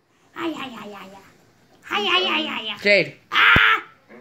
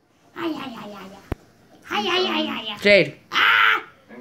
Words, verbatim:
Ai, ai, ai, ai. Ai, ai, ai, ai. Cheiro. Ah!